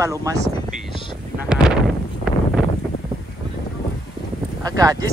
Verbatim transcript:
Palomas fish na agad